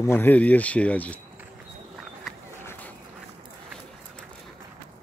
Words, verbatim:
Aman her yer şey acı.